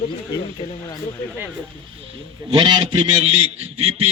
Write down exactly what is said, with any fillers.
Warad premier league VP